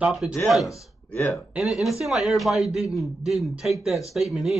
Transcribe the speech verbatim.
stopped it twice. Yeah. yeah. And, it, and it seemed like everybody didn't didn't take that statement in.